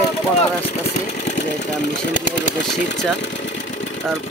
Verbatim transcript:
পড়ার আসতেছে যে এটা মেশিন দিয়ে রোদের শীত চা। তারপর